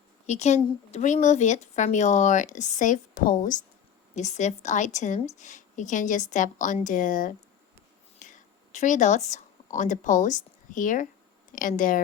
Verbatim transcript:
You can remove it from your saved post, your saved items. You can just tap on the three dots on the post here, and there